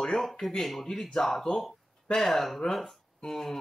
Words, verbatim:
che viene utilizzato per mh,